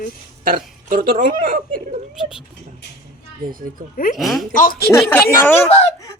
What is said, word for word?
Turturong mo. Yes, ikaw. Okay ka na, Kimot.